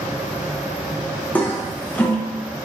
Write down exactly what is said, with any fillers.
(no speech)